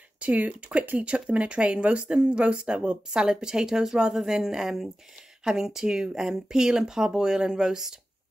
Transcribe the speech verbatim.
to quickly chuck them in a tray and roast them. Roast, uh, well, salad potatoes rather than um, having to um, peel and parboil and roast